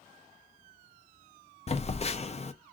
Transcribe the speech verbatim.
(no speech)